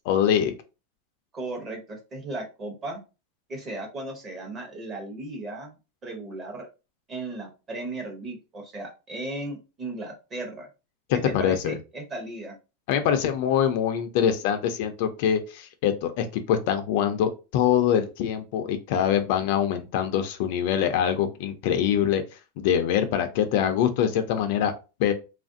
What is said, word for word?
O League. Correcto, esta es la copa que se da cuando se gana la liga regular en la Premier League, o sea, en Inglaterra. ¿Qué, ¿Qué te, te parece? parece esta liga? A mí me parece muy, muy interesante. Siento que estos equipos están jugando todo el tiempo y cada vez van aumentando su nivel. Es algo increíble de ver. Para que te da gusto, de cierta manera, ver